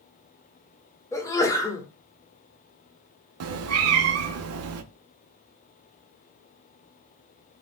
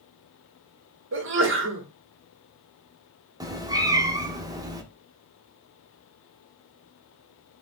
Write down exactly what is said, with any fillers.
(no speech)